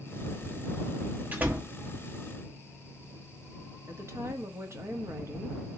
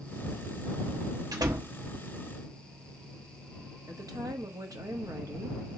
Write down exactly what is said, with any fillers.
At the time of which I am writing,